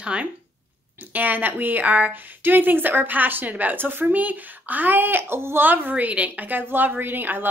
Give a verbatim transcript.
time, and that we are doing things that we're passionate about. So for me, I love reading. Like I love reading. I love